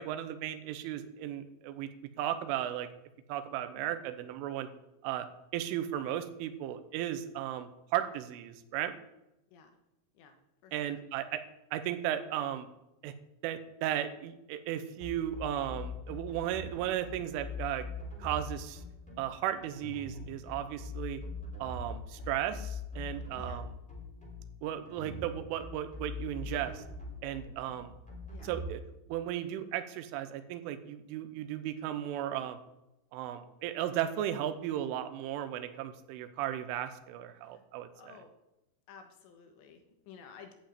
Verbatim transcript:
one of the main issues in uh, we we talk about, like, if we talk about America, the number one uh, issue for most people is um, heart disease, right? Yeah, yeah, for sure. And I I, I think that um, eh, that that i- if you um, w- one one of the things that uh, causes uh, heart disease is obviously um, stress and Yeah, um, what like the what what what you ingest and um yeah, so it, when when you do exercise I think like you do you do become more um um it- it'll definitely help you a lot more when it comes to your cardiovascular health, I would say. oh, absolutely. You know, I